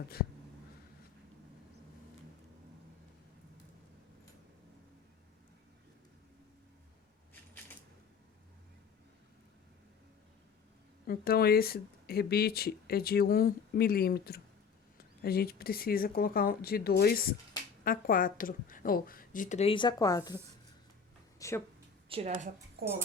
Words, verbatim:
Então, esse rebite é de um milímetro. A gente precisa colocar de dois a quatro, ou de três a quatro. Deixa eu tirar essa cola.